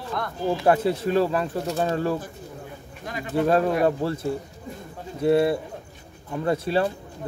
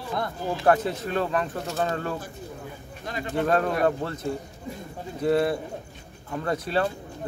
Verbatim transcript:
ওর কাছে ছিল মাংস দোকানের লোক, যেভাবে ওরা বলছে যে আমরা ছিলাম